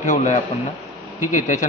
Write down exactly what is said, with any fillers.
ठेवलं आहे आपण ना, ठीक आहे. त्याच्या